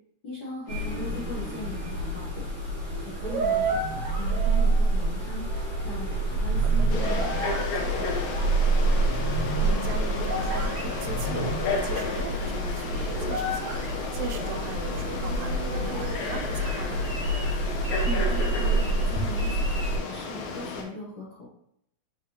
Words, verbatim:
医生和财务机构建议你报告，你可以来查查专业客服文章，让关心你的将会发生机器人的技术发生的剧烈现实中还有什么方法能够好的